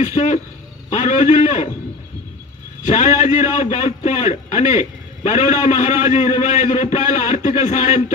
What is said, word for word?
ఆ రోజుల్లో షాయాజీరావు గౌడ్పాడ్ అనే బరోడా మహారాజు ఇరవై ఐదు రూపాయల ఆర్థిక సాయంతో